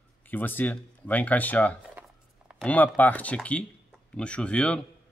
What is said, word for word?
que você vai encaixar uma parte aqui no chuveiro